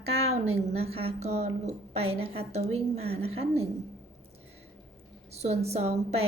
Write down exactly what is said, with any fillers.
เก้า หนึ่งนะคะก็หลุดไปนะคะตัววิ่งมานะคะหนึ่งส่วนสอง แป